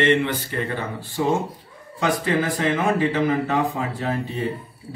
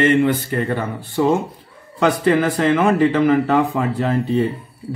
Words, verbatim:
A inverse கேக்குறாங்க. So first என்ன செய்யணும்? Determinant of adjoint A.